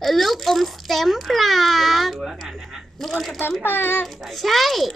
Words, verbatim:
ลูกอมสเต็มปลาลูกอมสเต็มปลาใช่